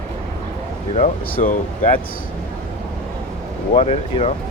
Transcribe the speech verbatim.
You know, so that's what it, you know,